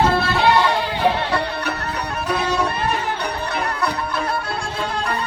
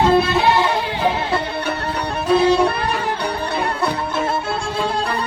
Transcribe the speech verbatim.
(no speech)